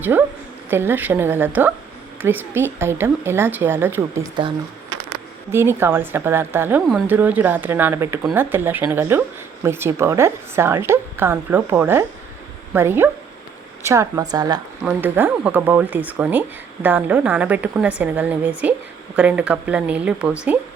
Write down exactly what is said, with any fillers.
రోజు తెల్ల శనగలతో క్రిస్పీ ఐటెం ఎలా చేయాలో చూపిస్తాను. దీనికి కావాల్సిన పదార్థాలు: ముందు రోజు రాత్రి నానబెట్టుకున్న తెల్ల శనగలు, మిర్చి పౌడర్, సాల్ట్, కార్న్ఫ్లోర్ పౌడర్ మరియు చాట్ మసాలా. ముందుగా ఒక బౌల్ తీసుకొని దానిలో నానబెట్టుకున్న శనగల్ని వేసి ఒక రెండు కప్పుల నీళ్లు పోసి